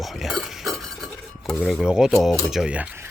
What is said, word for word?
예. 그리고 요것도 그죠, 예.